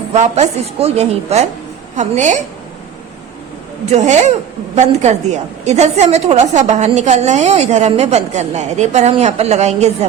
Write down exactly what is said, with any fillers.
वापस इसको यहीं पर हमने जो है बंद कर दिया। इधर से हमें थोड़ा सा बाहर निकालना है और इधर हमें बंद करना है। रे पर हम यहाँ पर लगाएंगे